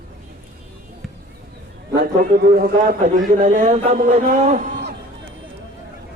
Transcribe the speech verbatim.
นักชกกระบือเขาก็พยุงกันไหนแล้วตามมึงเลยเนาะ